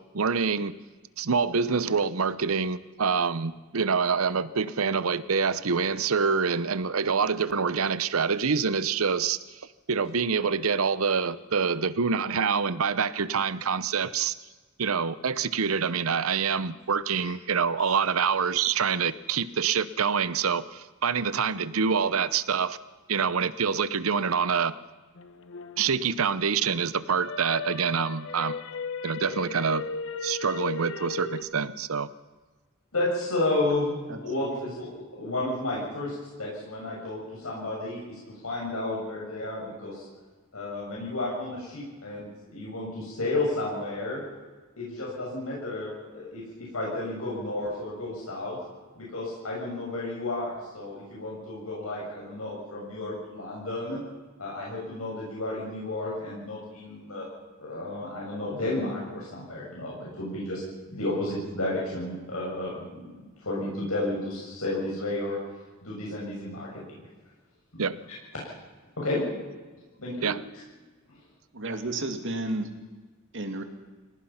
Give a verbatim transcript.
learning small business world marketing. Um, you know, I'm a big fan of like they ask you answer and, and like a lot of different organic strategies. And it's just, you know, being able to get all the, the, the who, not how, and buy back your time concepts, you know, executed. I mean, I, I am working, you know, a lot of hours just trying to keep the ship going. So finding the time to do all that stuff, you know, when it feels like you're doing it on a shaky foundation is the part that, again, I'm, I'm you know, definitely kind of struggling with to a certain extent. So that's uh, what is one of my first steps when I go to somebody is to find out where they are, because uh, when you are on a ship and you want to sail somewhere, it just doesn't matter if, if I tell you go north or go south, because I don't know where you are. So if you want to go like, I don't know, from New York to London, uh, I have to know that you are in New York and not in, uh, uh, I don't know, Denmark or somewhere. You know, it would be just the opposite direction uh, for me to tell you to sail this way or do this and this in marketing. Yeah. Okay. Thank you. Yeah. Well, guys, this has been in